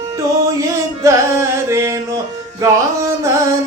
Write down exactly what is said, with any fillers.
ಇಟ್ಟು ಇದ್ದರೇನು ಗಾನ